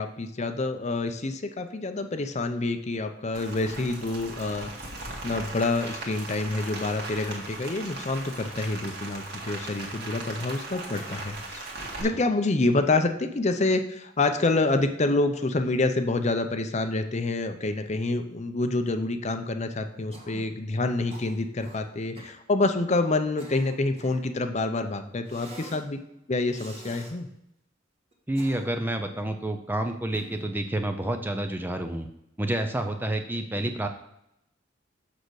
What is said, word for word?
काफ़ी ज़्यादा अ, इस चीज़ से काफ़ी ज़्यादा परेशान भी है कि आपका वैसे ही तो अ, इतना बड़ा स्क्रीन टाइम है जो बारह तेरह घंटे का, ये नुकसान तो करता ही बिल्कुल आपके शरीर पे बुरा प्रभाव इसका पड़ता है। अच्छा, क्या आप मुझे ये बता सकते हैं कि जैसे आजकल अधिकतर लोग सोशल मीडिया से बहुत ज़्यादा परेशान रहते हैं, कहीं न कहीं उन वो जो ज़रूरी काम करना चाहते हैं उस पे ध्यान नहीं केंद्रित कर पाते और बस उनका मन कहीं न कहीं फ़ोन की तरफ बार-बार भागता है, तो आपके साथ भी क्या ये समस्याएँ हैं? कि अगर मैं बताऊँ तो काम को लेके तो देखिए मैं बहुत ज़्यादा जुझारू हूँ। मुझे ऐसा होता है कि पहली प्रा